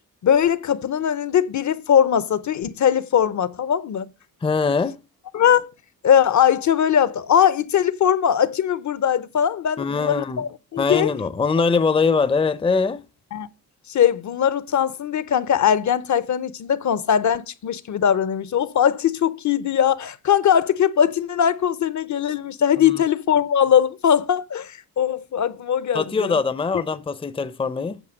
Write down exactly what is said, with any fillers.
Böyle kapının önünde biri forma satıyor. İtali forma, tamam mı? He. Ee, Ayça böyle yaptı. Aa, İtali forma Ati mi buradaydı falan. Ben de bunlar Hmm. utansın Aynen. diye Onun öyle bir olayı var. Evet. E. şey bunlar utansın diye kanka ergen tayfanın içinde konserden çıkmış gibi davranıyormuş. İşte, of Ati çok iyiydi ya. Kanka artık hep Ati'nin her konserine gelelim işte. Hadi Hmm. İtali forma alalım falan. Of, aklıma o geldi Satıyordu ya. adam ha oradan pası İtalya formayı.